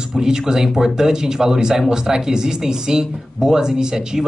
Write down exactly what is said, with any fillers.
políticos, é importante a gente valorizar e mostrar que existem sim boas iniciativas.